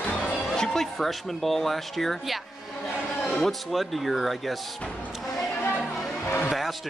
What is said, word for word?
Did you play freshman ball last year? Yeah. What's led to your, I guess, vast